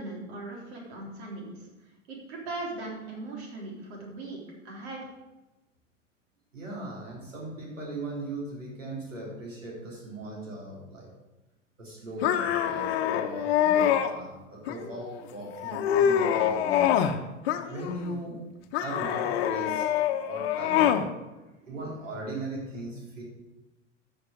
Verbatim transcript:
journal or reflect on Sundays. It prepares them emotionally for the week ahead. Yeah, and some people even use weekends to appreciate the small joy of life. The slow breakfast, the walk in the park, the cup of coffee in the morning. When you are not stressed or tired, even ordinary things feel